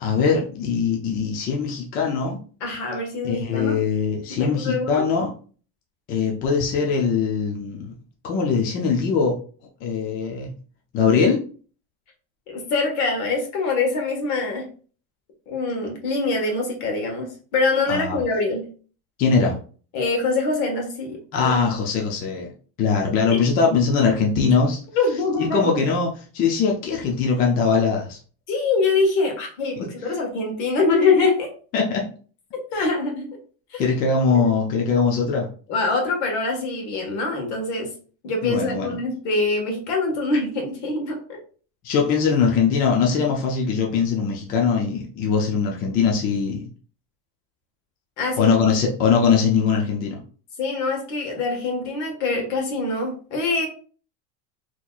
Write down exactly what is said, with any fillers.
A ver, y, y si es mexicano, Ajá, a ver si es mexicano. eh, si ¿Se es te ocurre alguno? mexicano, eh, puede ser el, ¿cómo le decían el Divo? Eh, ¿Gabriel? Cerca, es como de esa misma mm, línea de música, digamos. Pero no, no era con Ah, Gabriel. ¿quién era? Eh, José José, no sé si lo... Ah, José José. Claro, claro, pero yo estaba pensando en argentinos y es como que no, yo decía, ¿qué argentino canta baladas? Sí, yo dije, ay, porque tú eres argentino. ¿Querés que hagamos, querés que hagamos otra? O a otro, pero ahora sí bien, ¿no? Entonces, yo pienso Bueno, en un bueno. este, mexicano, entonces un argentino. Yo pienso en un argentino, ¿no sería más fácil que yo piense en un mexicano y, y vos en un argentino así? Ah, ¿O no sí. conoces, o no conoces ningún argentino? Sí, no, es que de Argentina que casi no. Eh,